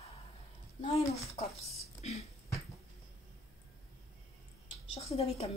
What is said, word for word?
Nine of Cups. الشخص ده بيكمل